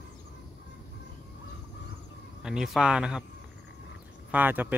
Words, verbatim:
อันนี้ฝ้านะครับฝ้าจะเป็น